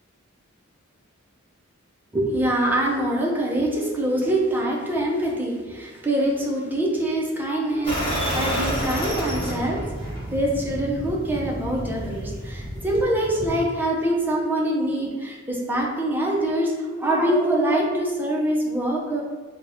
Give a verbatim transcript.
Yeah, and moral courage is closely tied to empathy. Parents who teach us kindness by being kind themselves raise children who care about others. Simple acts like helping someone in need, respecting elders, or being polite to service work